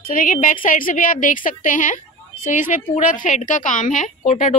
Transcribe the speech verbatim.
तो देखिए back side से भी आप देख सकते हैं। सो इसमें पूरा थ्रेड का काम है, कोटा